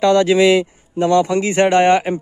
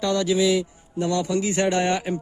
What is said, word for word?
ਜੱਟਾਂ ਦਾ ਜਿਵੇਂ ਨਵਾਂ ਫੰਗੀਸਾਈਡ ਆਇਆ